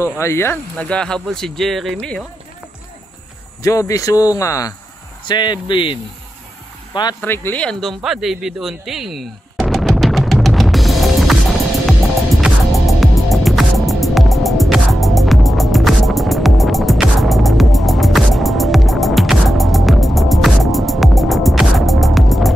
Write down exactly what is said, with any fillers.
So, ayan, naghahabol si Jeremy, oh. Joby Sunga, Sevin, Patrick Lee, andun pa, David Unting.